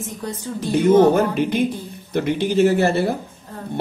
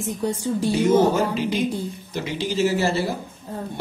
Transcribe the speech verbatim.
Is equal to D you over D T. तो D T की जगह क्या आ जाएगा,